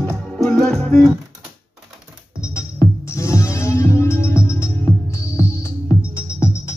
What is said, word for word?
उलटती